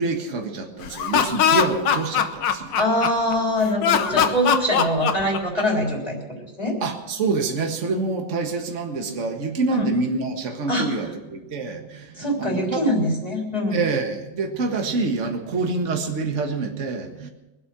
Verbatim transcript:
ブレーキかけちゃったんですよ。要するにギアを落としちゃったんですよ。ああ、なるほど。じゃあ、後続車のわからわからない状態ってことですね。あ、そうですね。それも大切なんですが、雪なんでみんな車間距離が空けていて、そっか、雪なんですね。うん、ええで、ただし、あの後輪が滑り始めて、